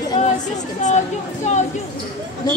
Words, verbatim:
Soju, soju, soju.